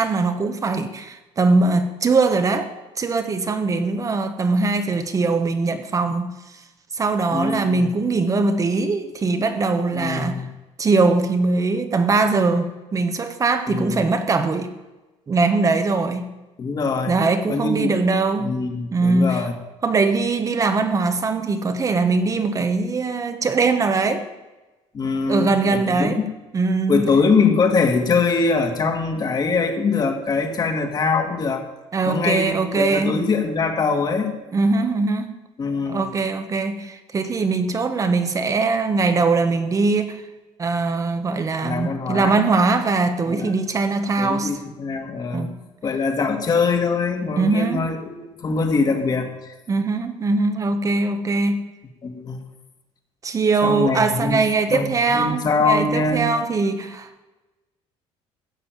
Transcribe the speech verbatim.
ăn là nó cũng phải tầm uh, trưa rồi đấy. Trưa thì xong đến uh, tầm hai giờ chiều mình nhận phòng. Sau đó là mình cũng nghỉ ngơi một tí. Thì bắt đầu là chiều thì mới tầm ba giờ mình xuất phát thì cũng phải mất cả buổi ngày hôm đấy rồi. Đúng rồi. Đấy cũng không đi được đâu. Ừ, đúng rồi. Hôm đấy đi đi làm văn hóa xong thì có thể là mình đi một cái chợ đêm nào đấy ừ. ở gần gần đấy. Ừ. Buổi tối mình có thể chơi ở trong cái ấy cũng được, cái Chinatown cũng được. À, ok ok. Đối diện ga tàu ấy. Uh-huh, uh-huh. Ừ. Ok ok. Thế thì mình chốt là mình sẽ ngày đầu là mình đi uh, gọi là làm văn hóa, làm văn hóa và tối thì đi Chinatown. Ừ. Gọi là dạo chơi thôi, món uh-huh. thôi, không có gì đặc biệt. Uh-huh, uh-huh. Ok ok. Chiều à sang ngày ngày tiếp theo, ngày tiếp theo thì